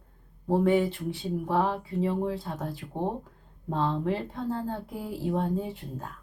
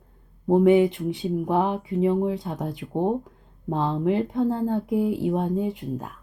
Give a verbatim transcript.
몸의 중심과 균형을 잡아주고 마음을 편안하게 이완해 준다.